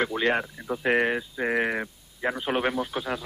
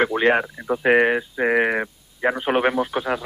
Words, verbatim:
peculiar. Entonces, eh, ya no solo vemos cosas